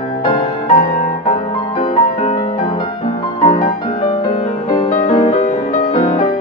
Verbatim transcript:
(no speech)